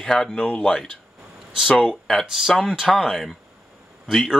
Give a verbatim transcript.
had no light. So at some time, the